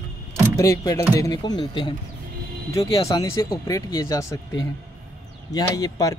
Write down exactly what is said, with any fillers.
Brake pedal देखने को मिलते हैं जो कि आसानी से ऑपरेट किए जा सकते हैं। यहाँ ये पार्क